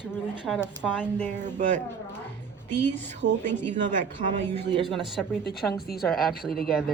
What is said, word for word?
to really try to find there, but these whole things, even though that comma usually is going to separate the chunks, these are actually together.